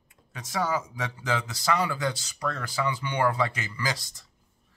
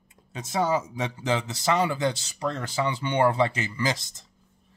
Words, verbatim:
It sound that the the sound of that sprayer sounds more of like a mist.